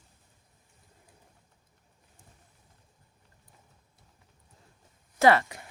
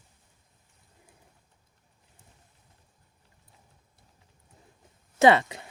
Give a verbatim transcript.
Так,